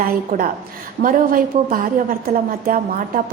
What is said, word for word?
కూడా. మరోవైపు భార్యాభర్తల మధ్య మాట